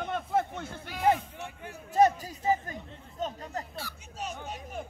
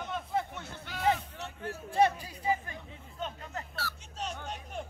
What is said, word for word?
Come on, Fred, boys, just in case. Jump, keep stepping. Stop, come back, stop. Get down, take them.